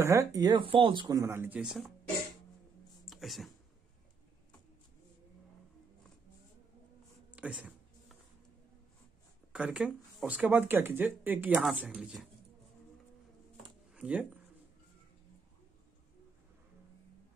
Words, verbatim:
है ये फॉल्स कोन बना लीजिए इसे ऐसे ऐसे करके, उसके बाद क्या कीजिए, एक यहां से लीजिए ये